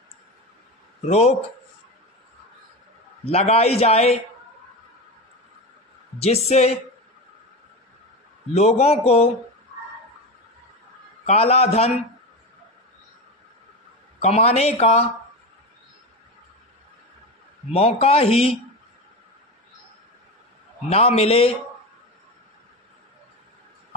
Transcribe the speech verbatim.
रोक लगाई जाए जिससे लोगों को काला धन कमाने का मौका ही ना मिले।